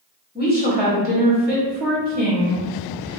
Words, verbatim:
We shall have a dinner fit for a king.